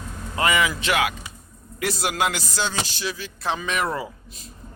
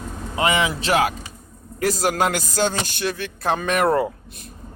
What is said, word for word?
Iron Jack. This is a ninety-seven Chevy Camaro.